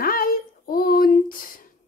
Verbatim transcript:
und